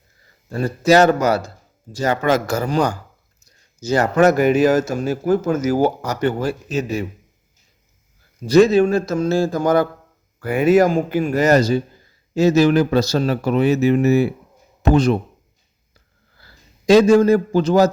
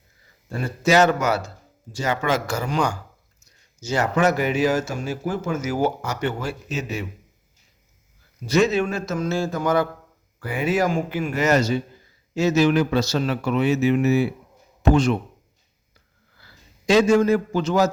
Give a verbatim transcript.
અને ત્યારબાદ જે આપણા ઘરમાં જે આપણા ગાઈડિયાઓએ તમને કોઈ પણ દેવો આપ્યો હોય એ દેવ, જે દેવને તમને તમારા ગાઈડિયા મૂકીને ગયા છે એ દેવને પ્રસન્ન કરો, એ દેવને પૂજો. એ દેવને પૂજવા